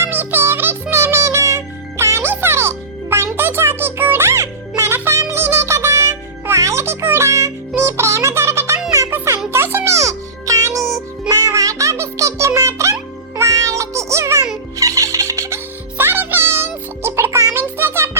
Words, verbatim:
మీ favourites మేమేనా? కానీ సరే, బంటు జాకీ కూడా మన ఫ్యామిలీనే కదా, వాళ్ళకి కూడా మీ ప్రేమ దొరకటం మాకు సంతోషమే. కానీ మా వాటా బిస్కెట్లు మాత్రం వాళ్ళకి ఇవ్వం. సరే ఫ్రెండ్స్, ఇప్పుడు కామెంట్స్ లో చెప్పండి.